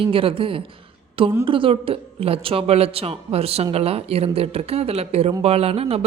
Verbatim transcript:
அப்படிங்கிறது தொன்று தொட்டு லட்சோப லட்சம் வருஷங்களாக இருந்துகிட்ருக்கு. அதில் பெரும்பாலான நபர்